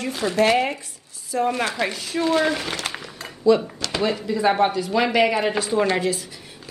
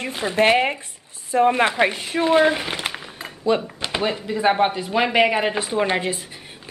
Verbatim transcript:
you for bags, so I'm not quite sure what what because I bought this one bag out of the store and I just